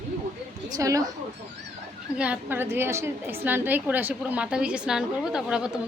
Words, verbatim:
চলো আগে হাত পাটা ধুয়ে আসি, স্নানটাই করে আসি, পুরো মাথা ভিজে স্নান করবো, তারপর আবার তোমার